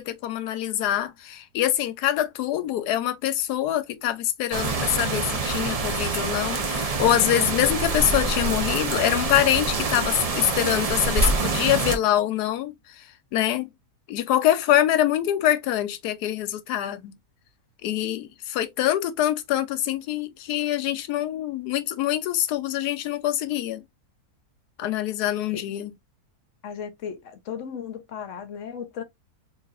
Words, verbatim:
ter como analisar. E assim, cada tubo é uma pessoa que estava esperando para saber se tinha Covid ou não. Ou às vezes, mesmo que a pessoa tinha morrido, era um parente que estava esperando para saber se podia velar ou não, né? De qualquer forma, era muito importante ter aquele resultado. E foi tanto, tanto, tanto assim que, que a gente não. Muitos, muitos tubos a gente não conseguia analisar num dia. A gente, todo mundo parado, né? O tanto